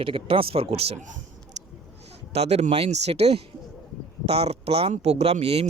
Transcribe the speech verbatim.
এটাকে ট্রান্সফার করছেন। তাদের মাইন্ডসেটে তার প্ল্যান প্রোগ্রাম এইম